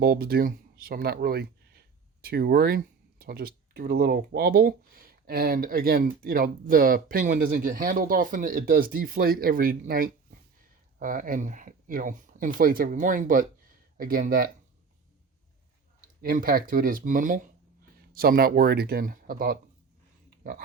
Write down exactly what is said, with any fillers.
bulbs do, so I'm not really too worried. So I'll just give it a little wobble. And again, you know, the Penguin doesn't get handled often. It does deflate every night uh, and, you know, inflates every morning. But again, that impact to it is minimal. So I'm not worried again about